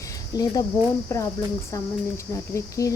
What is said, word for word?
లేదా బోన్ ప్రాబ్లంకి సంబంధించినవి, కీళ్ళ